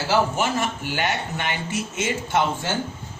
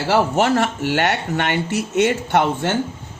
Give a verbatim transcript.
one lakh ninety eight thousand